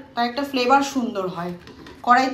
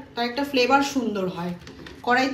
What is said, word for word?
তার একটা ফ্লেভার সুন্দর হয়। কড়াই